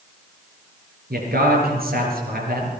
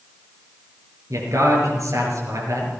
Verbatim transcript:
Yet God can satisfy that